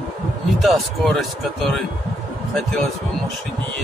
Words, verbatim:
не та скорость, которой хотелось бы в машине ездить.